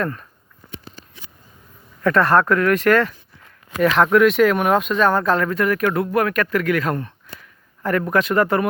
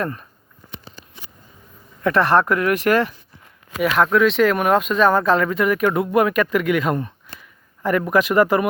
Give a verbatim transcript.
একটা হা করে রয়েছে, এই হা করে রয়েছে মনে ভাবছে যে আমার গালের ভিতরে কেউ ঢুকবো, আমি ক্যাতের গিলে খাবো। আরে বুকা সুদা তোর